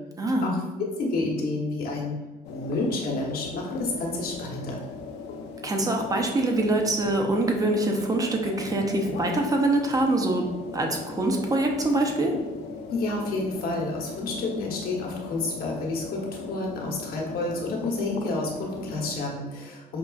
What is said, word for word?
Auch Ah, witzige Ideen wie ein Müll-Challenge machen das Ganze spannender. kennst du auch Beispiele, wie Leute ungewöhnliche Fundstücke kreativ weiterverwendet haben, so als Kunstprojekt zum Beispiel? Ja, auf jeden Fall. Aus Fundstücken entstehen oft Kunstwerke wie Skulpturen aus Treibholz oder Mosaike aus bunten Glasscherben.